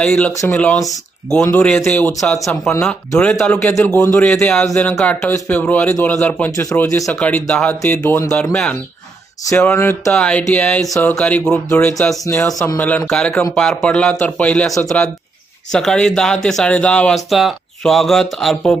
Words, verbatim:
आई Lakshmi lawns Gondur येथे उत्साहात संपन्न। धुळे तालुक्यातील गोंदूर येथे आज दिनांक अठ्ठावीस फेब्रुवारी दोन हजार पंचवीस रोजी सकाळी दहा ते दोन दरम्यान सेवानिवृत्त आय टी आय सहकारी ग्रुप धुळेचा स्नेह संमेलन कार्यक्रम पार पडला। तर पहिल्या सत्रात सकाळी दहा ते साडे दहा वाजता स्वागत, अल्प